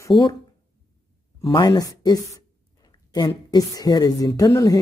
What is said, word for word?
four minus s, and s here is internal